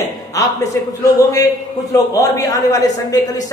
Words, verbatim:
आप में से कुछ लोग होंगे, कुछ लोग और भी आने वाले संडे कलिसिया